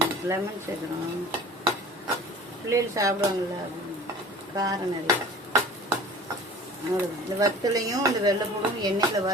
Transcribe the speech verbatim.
Lemon சேர்க்கணும். பிள்ளைகள் சாப்பிடுவாங்கள்ல காரம் நிறைய. அவ்வளோதான். இந்த வத்தலையும் இந்த வெள்ளைப்பூடும் எண்ணெயில் வ